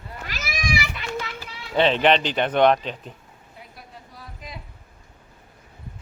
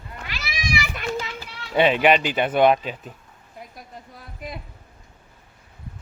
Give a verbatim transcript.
એ ગાડી તા જો આ કેતી